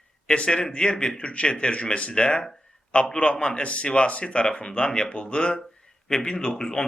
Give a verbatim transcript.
Eserin diğer bir Türkçe tercümesi de Abdurrahman Es-Sivasi tarafından yapıldı ve bin dokuz yüz on